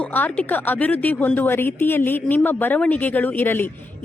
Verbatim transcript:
ಆರ್ಥಿಕ ಅಭಿವೃದ್ಧಿ ಹೊಂದುವ ರೀತಿಯಲ್ಲಿ ನಿಮ್ಮ ಬರವಣಿಗೆಗಳು ಇರಲಿ.